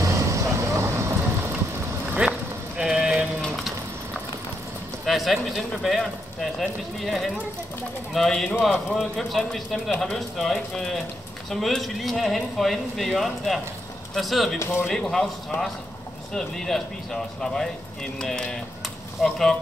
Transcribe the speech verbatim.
Fedt. Øhm, der er sandwich inde ved bageren. Der er sandwich lige herhenne. Når I nu har fået købt sandwich, dem der har lyst og ikke vil, så mødes vi lige herhenne for enden ved hjørnet der. Der sidder vi på Lego House terrasse. Der sidder vi lige der og spiser og slapper af. En, øh, og klokken